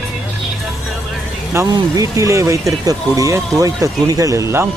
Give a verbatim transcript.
நம் வீட்டிலே வைத்திருக்கக்கூடிய துவைத்த துணிகள் எல்லாம்